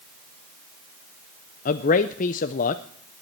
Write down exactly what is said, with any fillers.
A great piece of luck